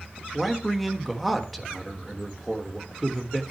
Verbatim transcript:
Why bring in God to utter and record what could have been?